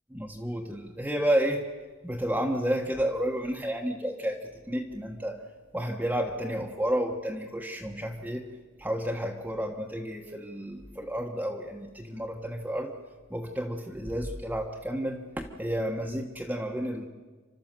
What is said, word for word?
مظبوط ال- هي بقى ايه، بتبقى عامله زيها كده، قريبه منها يعني ك- ك- كتكنيك، ان انت واحد بيلعب التاني يقف ورا والتاني يخش ومش عارف ايه، تحاول تلحق الكوره قبل ما تيجي في ال... في الارض، او يعني تيجي المره التانيه في الارض، ممكن تخبط في الازاز وتلعب تكمل. هي مزيج كده ما بين